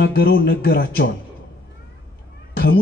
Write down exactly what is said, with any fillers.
ነገረው ነገራቸው